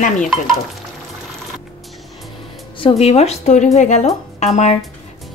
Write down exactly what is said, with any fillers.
নামিয়ে ফেলবো। So viewers, তৈরি হয়ে গেল আমার